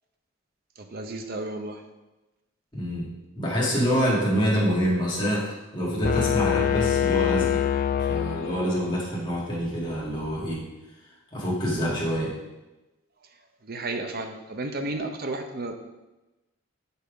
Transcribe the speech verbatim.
طب لذيذ قوي والله. مم. بحس اللي هو التنويع ده مهم، اصل أنا لو فضلت اسمع راب بس اللي هو هزهق، فاللي هو لازم ادخل نوع تاني كده اللي هو ايه، افك الزهق شويه. دي حقيقة فعلا. طب انت مين اكتر واحد